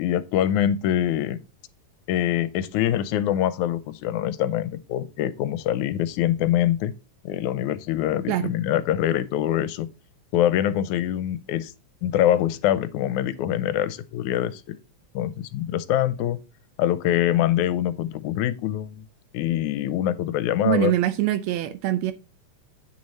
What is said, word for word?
y actualmente eh, estoy ejerciendo más la locución, honestamente, porque como salí recientemente de la universidad y claro. terminé la carrera y todo eso, todavía no he conseguido un, es, un trabajo estable como médico general, se podría decir. Entonces, mientras tanto, a lo que mandé uno que otro currículum y una que otra llamada. Bueno, me imagino que también